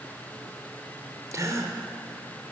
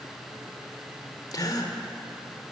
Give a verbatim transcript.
(no speech)